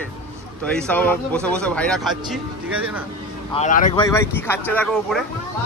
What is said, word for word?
তো এই সব বসে বসে ভাইরা খাচ্ছি, ঠিক আছে না। আর আরেক ভাই ভাই কি খাচ্ছে দেখো উপরে।